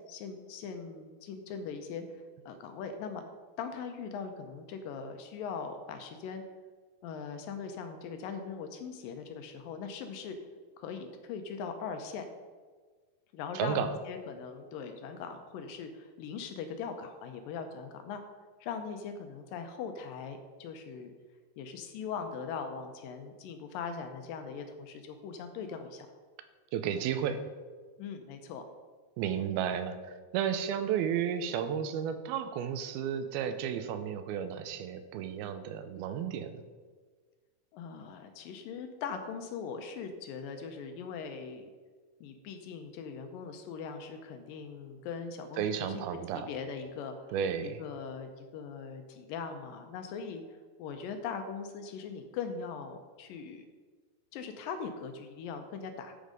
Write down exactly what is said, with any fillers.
现现进镇的一些呃岗位。那么当他遇到可能这个需要把时间呃相对向这个家庭生活倾斜的这个时候，那是不是可以退居到二线，然后让一转岗。些可能对转岗或者是临时的一个调岗吧，也不叫转岗，那让那些可能在后台就是也是希望得到往前进一步发展的这样的一些同事，就互相对调一下。就给机会。嗯，没错。明白了。那相对于小公司呢，大公司在这一方面会有哪些不一样的盲点呢？呃，其实大公司我是觉得，就是因为你毕竟这个员工的数量是肯定跟小公司非常不是一个庞大。级别的一个一对。个一个体量嘛。那所以我觉得大公司其实你更要去，就是它那格局一定要更加大。